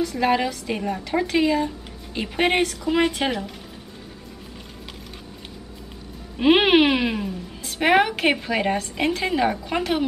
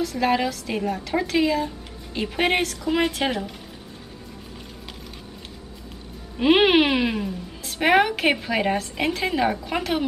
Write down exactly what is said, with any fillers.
Los lados de la tortilla y puedes comértelo. Mmm. Espero que puedas entender cuánto